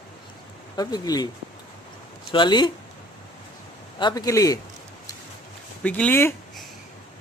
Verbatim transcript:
অ পিকলি ছোৱালী অ পিকলি পিকলি